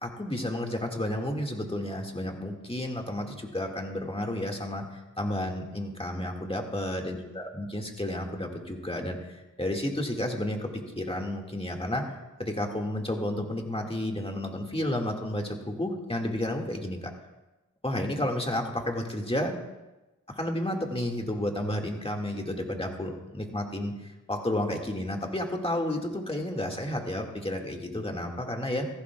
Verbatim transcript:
Aku bisa mengerjakan sebanyak mungkin sebetulnya, sebanyak mungkin otomatis juga akan berpengaruh ya sama tambahan income yang aku dapat dan juga mungkin skill yang aku dapat juga dan dari situ sih Kak sebenarnya kepikiran mungkin ya karena ketika aku mencoba untuk menikmati dengan menonton film atau membaca buku yang di pikiran aku kayak gini Kak, "Wah ini kalau misalnya aku pakai buat kerja, akan lebih mantep nih gitu buat tambahan income-nya gitu daripada aku nikmatin waktu luang kayak gini." Nah tapi aku tahu itu tuh kayaknya nggak sehat ya pikiran kayak gitu, karena apa? Karena ya